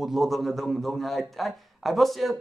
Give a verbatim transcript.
modlou do mě, do mě, do mě, aj, aj, aj proste